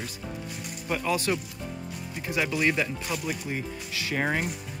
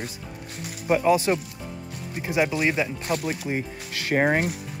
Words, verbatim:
but also because I believe that in publicly sharing